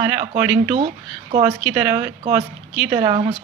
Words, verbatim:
हमारा according to cos की तरह कॉस की तरह हम उसको